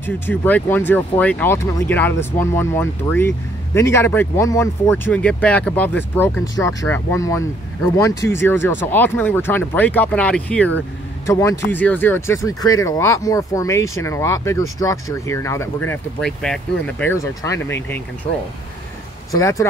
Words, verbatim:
two two, break one zero four eight, and ultimately get out of this one one one three. Then you got to break one one four two and get back above this broken structure at one one or one two zero zero. So ultimately, we're trying to break up and out of here to one two zero zero. It's just recreated a lot more formation and a lot bigger structure here now that we're going to have to break back through, and the Bears are trying to maintain control. So that's what I